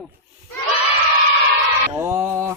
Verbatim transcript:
Oh.